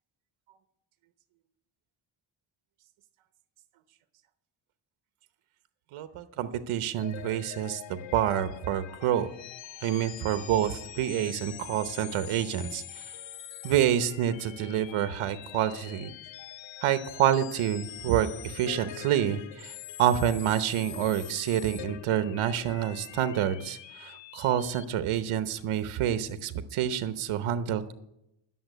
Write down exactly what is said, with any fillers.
home turns blue. Resistance still shows up. Global competition raises the bar for growth. I mean, for both V As and call center agents. V As need to deliver high quality, high quality work efficiently, often matching or exceeding international standards. Call center agents may face expectations to handle